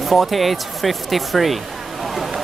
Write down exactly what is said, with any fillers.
forty-eight fifty-three.